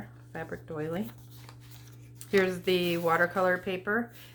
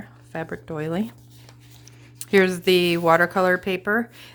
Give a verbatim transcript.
fabric doily. Here's the watercolor paper.